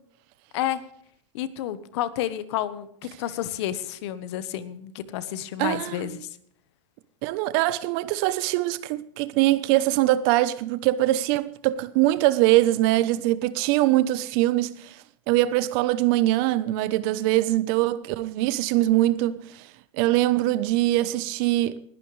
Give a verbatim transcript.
É. E tu, qual teria, qual, o que, que tu associa esses filmes, assim, que tu assiste mais Ah, vezes? eu, não, eu acho que muito só esses filmes que, que, que nem aqui a Sessão da Tarde, que- porque aparecia toca- muitas vezes, né? Eles repetiam muitos filmes. Eu ia pra escola de manhã, na maioria das vezes, então eu, eu vi esses filmes muito. Eu lembro de assistir.